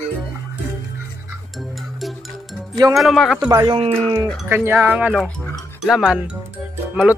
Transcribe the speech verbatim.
Yung ano mga katuba, yung kanyang ano, laman, maluto.